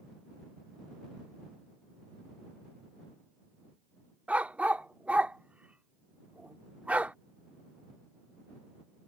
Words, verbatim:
(no speech)